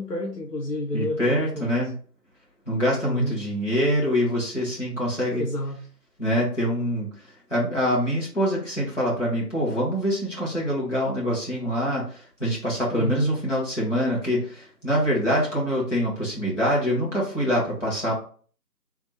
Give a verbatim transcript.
Perto, inclusive. E perto, né? Não gasta muito dinheiro e você, sim, consegue, né, ter um... A, a minha esposa que sempre fala para mim, pô, vamos ver se a gente consegue alugar um negocinho lá, pra gente passar pelo menos um final de semana, porque, na verdade, como eu tenho uma proximidade, eu nunca fui lá para passar